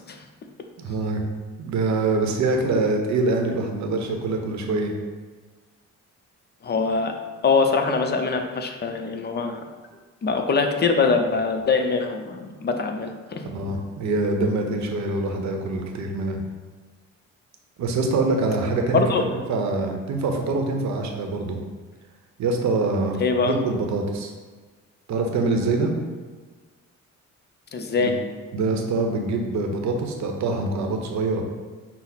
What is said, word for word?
آه، ده بس هي أكلة تقيلة يعني، الواحد ما يقدرش ياكلها كل شوية. هو هو صراحة أنا بسأل منها فشخ يعني، إن هو باكلها كتير بدل بتضايق منها، بتعب منها. اه هي دمها تقيل شوية لو الواحد ياكل كتير منها. بس يا اسطى أقول لك على حاجة تاني، برضه. تنفع تنفع فطار وتنفع عشاء برضه. يا اسطى، إيه بيض بقى؟ بالبطاطس، تعرف تعمل ازاي ده؟ إزاي؟ ده يا اسطى بتجيب بطاطس تقطعها مكعبات صغيرة،